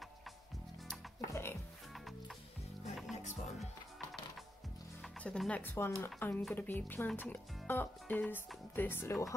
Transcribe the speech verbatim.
Okay, right, next one. So the next one I'm going to be planting up is this little